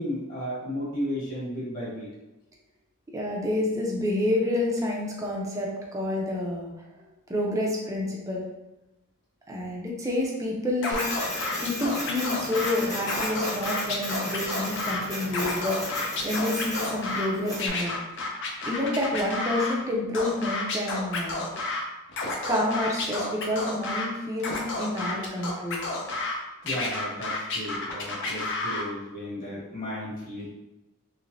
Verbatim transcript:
uh, motivation bit by bit. Yeah, there's this behavioral science concept called the progress principle, and it says people like people feel so happiest not when they finish something good, but when they see some progress in them. Even that one percent improvement can uh, calm our stress because the mind feels in our control. Yeah, that's true. Uh, stress grows when the mind feels